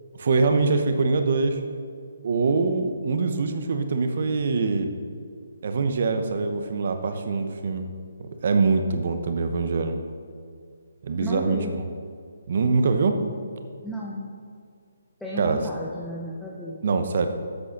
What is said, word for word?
Foi realmente, acho que foi Coringa dois. Ou um dos últimos que eu vi também foi Evangelho, sabe? O filme lá, a parte um do filme. É muito bom também, Evangelho. É Não bizarramente vi. bom. Nu- Nunca viu? Não. Tenho Cara, vontade, mas nunca vi. não, sério.